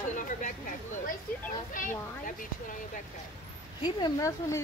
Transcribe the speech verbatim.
On her backpack, look. Wait, you can okay. That beach went on your backpack. He been messing with me.